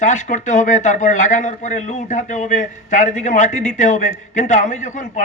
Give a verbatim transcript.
চাষ করতে হবে, তারপরে লাগানোর পরে লু উঠাতে হবে, চারিদিকে মাটি দিতে হবে। কিন্তু আমি যখন